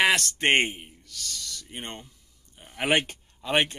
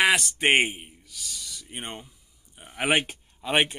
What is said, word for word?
last days, you know. I like I like